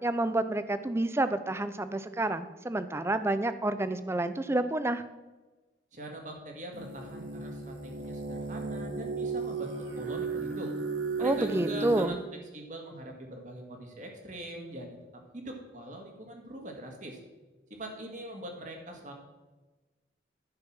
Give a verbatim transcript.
yang membuat mereka itu bisa bertahan sampai sekarang, sementara banyak organisme lain itu sudah punah. Cyanobacteria bertahan karena strateginya sederhana dan bisa membentuk koloni pelindung. Oh, Mereka juga begitu. sangat fleksibel menghadapi berbagai kondisi ekstrim, jadi tetap hidup walau lingkungan berubah drastis. Sifat ini membuat mereka selalu